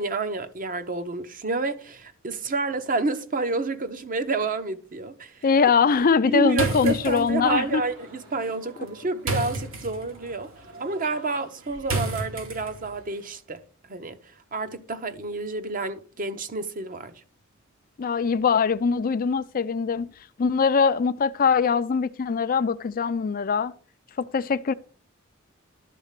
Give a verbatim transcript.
aynı yerde olduğunu düşünüyor ve ısrarla seninle İspanyolca konuşmaya devam ediyor. Ya bir de hızlı Bilmiyorum konuşur neden de onlar. hala İspanyolca konuşuyor. Birazcık zorluyor. Ama galiba son zamanlarda o biraz daha değişti. Hani artık daha İngilizce bilen genç nesil var. Ya iyi bari bunu duyduğuma sevindim. Bunları mutlaka yazdım bir kenara bakacağım bunlara. Çok teşekkür